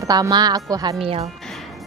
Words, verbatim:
pertama aku hamil.